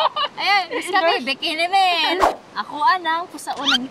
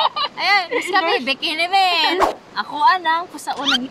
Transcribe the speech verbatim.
Ayun, mas kami, bikini men. Ako anang pusaon ng